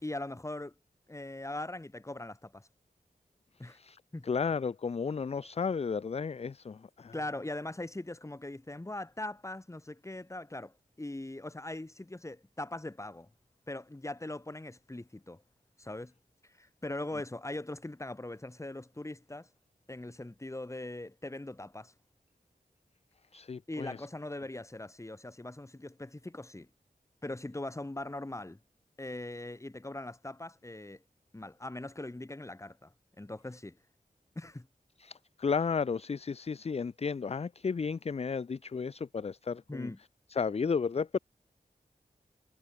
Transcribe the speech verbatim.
y a lo mejor eh, agarran y te cobran las tapas. Claro, como uno no sabe, ¿verdad? Eso. Ah, Claro, y además hay sitios como que dicen, buah, tapas, no sé qué, tal, claro. Y, o sea, hay sitios de tapas de pago, pero ya te lo ponen explícito, ¿sabes? Pero luego eso, hay otros que intentan aprovecharse de los turistas en el sentido de te vendo tapas. sí, Y la pues. cosa no debería ser así, o sea, si vas a un sitio específico, sí. Pero si tú vas a un bar normal eh, y te cobran las tapas, eh, mal, a menos que lo indiquen en la carta. Entonces sí. Claro, sí, sí, sí, sí, entiendo. Ah, qué bien que me hayas dicho eso para estar con Mm. sabido, ¿verdad?